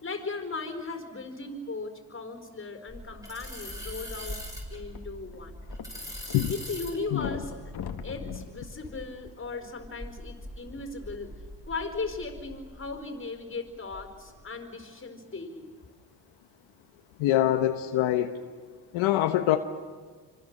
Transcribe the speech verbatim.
Like your mind has built in coach, counselor, and companion rolled out into one. It's a universe, it's visible or sometimes it's invisible, quietly shaping how we navigate thoughts and decisions daily. Yeah, that's right. You know, after talking